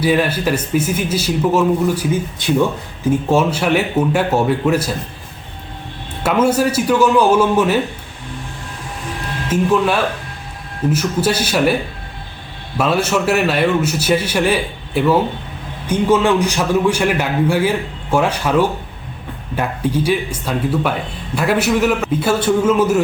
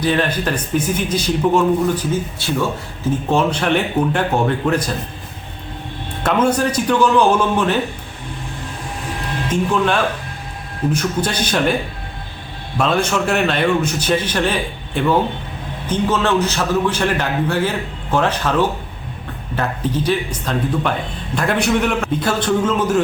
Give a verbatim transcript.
জেনে আসি তার স্পেসিফিক যে শিল্পকর্মগুলো ছিল তিনি কোন সালে কোনটা কবে করেছেন। কামরুল হাসানের চিত্রকর্ম অবলম্বনে তিন কন্যা উনিশশো পঁচাশি সালে, বাংলাদেশ সরকারের নায়ক উনিশশো ছিয়াশি সালে এবং তিন কন্যা উনিশশো সাতানব্বই সালে ডাক বিভাগের করা স্মারক ডাক টিকিটের স্থান কিন্তু পায়। ঢাকা বিশ্ববিদ্যালয়ের বিখ্যাত ছবিগুলোর মধ্যে